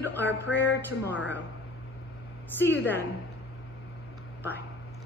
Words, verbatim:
Our prayer tomorrow. See you then. Bye.